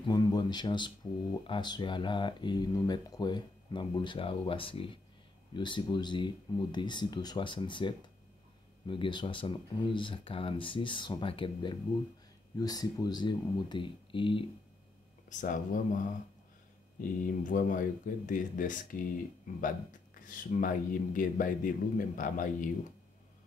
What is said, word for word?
Mon bonne chance pour assurer là et nous mettre quoi dans boule ça parce que yo supposé monter sitôt soixante-sept nous gain soixante et onze quarante-six son paquet de belle boule yo supposé monter et ça vraiment et vraiment que dès dès que m'bad marié m'gain bay de l'eau même pas marié